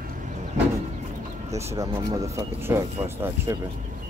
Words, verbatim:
This shit out my motherfucking truck before I start tripping.